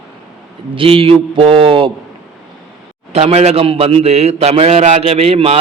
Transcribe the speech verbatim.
G U Pope தமிழகம் வந்து தமிழராகவே மா